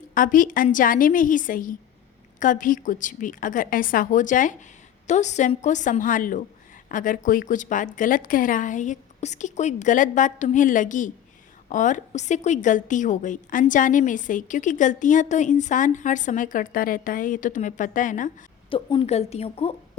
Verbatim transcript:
अभी अनजाने में ही सही, कभी कुछ भी अगर ऐसा हो जाए तो स्वयं को संभाल लो। अगर कोई कुछ बात गलत कह रहा है, ये उसकी कोई गलत बात तुम्हें लगी और उससे कोई गलती हो गई अनजाने में सही, क्योंकि गलतियां तो इंसान हर समय करता रहता है, ये तो तुम्हें पता है ना। तो उन गलतियों को